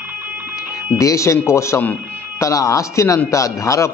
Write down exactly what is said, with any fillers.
దేశం కోసం తన ఆస్తినంతా ధార